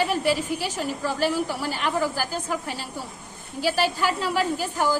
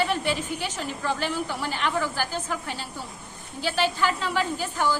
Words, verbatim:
verification ni problem tung mane aborok jatia sor phainang tung hinge tai third number hinge sao